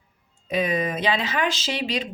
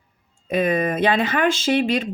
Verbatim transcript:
Ee, yani her şey bir